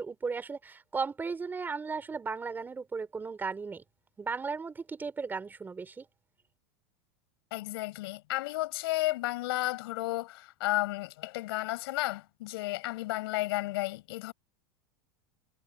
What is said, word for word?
উপরে আসলে কম্পারিজনে আনলে আসলে বাংলা গানের উপরে কোনো গানই নেই। বাংলার মধ্যে কি টাইপের গান শুনো বেশি? এক্স্যাক্টলি, আমি হচ্ছে বাংলা ধরো আম, একটা গান আছে না, যে আমি বাংলায় গান গাই, এই